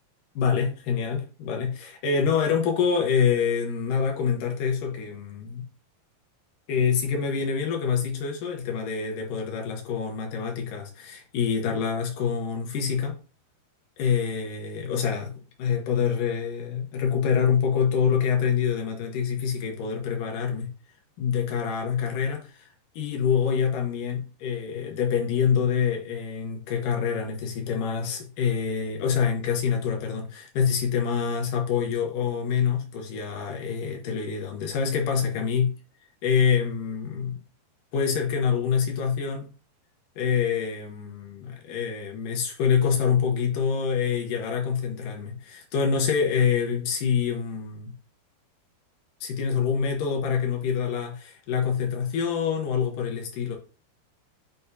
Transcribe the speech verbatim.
Vale, genial, vale. Eh, no, era un poco, eh, nada, comentarte eso, que mm, eh, sí que me viene bien lo que me has dicho eso, el tema de, de poder darlas con matemáticas y darlas con física. Eh, o sea, eh, poder eh, recuperar un poco todo lo que he aprendido de matemáticas y física y poder prepararme de cara a la carrera. Y luego ya también, eh, dependiendo de en qué carrera necesite más, eh, o sea, en qué asignatura, perdón, necesite más apoyo o menos, pues ya eh, te lo iré dando. ¿Sabes qué pasa? Que a mí em, puede ser que en alguna situación eh, eh, me suele costar un poquito eh, llegar a concentrarme. Entonces, no sé eh, si, mm, si tienes algún método para que no pierda la, la concentración o algo por el estilo.